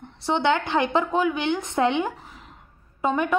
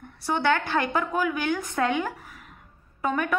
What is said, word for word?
so that Hypercoal will sell tomato